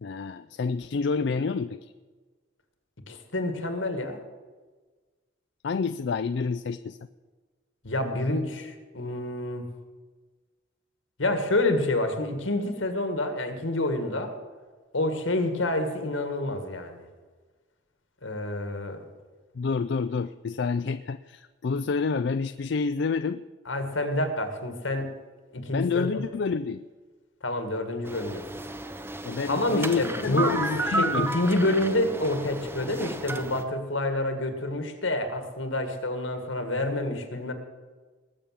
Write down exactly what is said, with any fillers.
Ha, sen ikinci oyunu beğeniyor musun peki? İkisi de mükemmel ya. Hangisi daha iyi, birini seç desem? Ya birinci... Hmm, ya şöyle bir şey var. Şimdi ikinci sezonda, yani ikinci oyunda o şey hikayesi inanılmaz yani. Ee, Dur dur dur bir saniye. Bunu söyleme, ben hiçbir şey izlemedim. Ay sen bir dakika. Şimdi sen ikinci Ben sezon... dördüncü bölümdeyim. Tamam, dördüncü bölüm. Ben Tamam işte bu şey ikinci bölümde ortaya çıkıyor değil mi? İşte bu butterfly'lara götürmüş de aslında işte ondan sonra vermemiş bilmem.